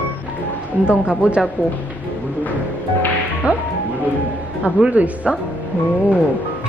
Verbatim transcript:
운동 가보자고. 어? 아, 물도 있어? 오.